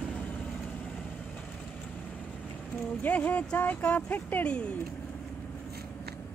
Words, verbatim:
तो ये है चाय का फैक्ट्री।